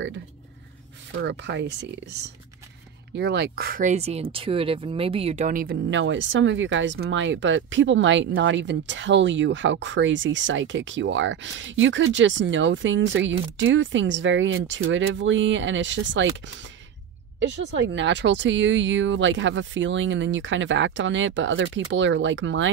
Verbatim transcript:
for a Pisces. You're like crazy intuitive, and maybe you don't even know it. Some of you guys might, but people might not even tell you how crazy psychic you are. You could just know things, or you do things very intuitively, and it's just like, it's just like natural to you. You like have a feeling and then you kind of act on it, but other people are like mind